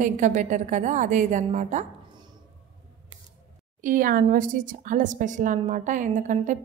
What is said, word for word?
ఇంకా బెటర్ కదా, అదే ఇది అనమాట. ఈ యానివర్సరీ చాలా స్పెషల్ అనమాట. ఎందుకంటే